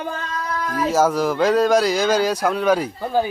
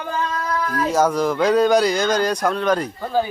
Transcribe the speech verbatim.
কি আজব, এই বাড়ি এই বাড়ি সামনের বাড়ি।